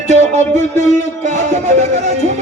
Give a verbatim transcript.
जो अब्दुल कादर